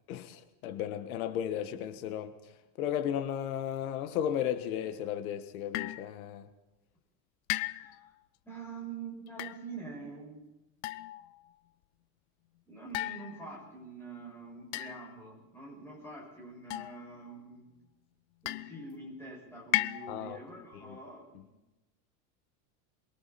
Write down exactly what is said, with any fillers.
È bene- è una buona idea, ci penserò. Però capi, non, non so come reagirei se la vedessi, capisci? Cioè, Ma mm, alla fine non, non farti un, eh, un preambolo, non, non farti un, eh, un- un film in testa, come si può Ah, dire, ho capito. però